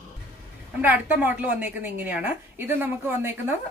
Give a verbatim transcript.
നമ്മുടെ അടുത്ത മോഡൽ വന്നേക്കുന്നത് ഇങ്ങനെയാണ്. ഇത് നമുക്ക് വന്നേക്കുന്നത്